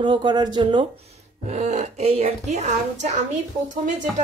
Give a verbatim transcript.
সংগ্রহ করার জন্য এই আর কি। আর হচ্ছে আমি প্রথমে যেটা